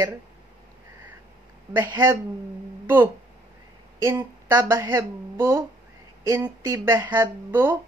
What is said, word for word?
بحبه، انت بحبه، انت بحبه.